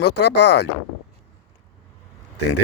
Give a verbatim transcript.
meu trabalho. Entendeu?